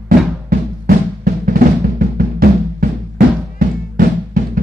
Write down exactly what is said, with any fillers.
(no speech)